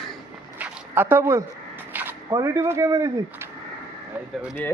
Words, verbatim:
आता बोल क्वालिटी बघ कॅमेऱ्याची.